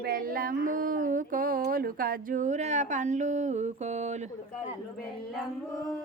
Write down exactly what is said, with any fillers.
బెల్లము కోలు ఖర్జూర పండ్లు కోలు బెల్లము